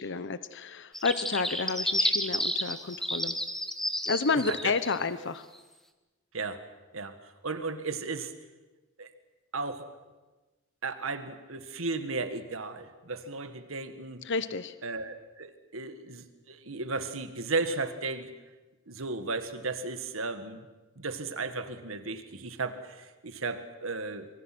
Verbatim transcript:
gegangen als heutzutage. Da habe ich mich viel mehr unter Kontrolle. Also, man wird älter einfach. Ja, ja. Und und es ist, äh, auch, äh, einem viel mehr egal, was Leute denken, Richtig. äh, äh, s i was die Gesellschaft denkt, so, weißt du, das ist, ähm das ist einfach nicht mehr wichtig. Ich habe ich habe, äh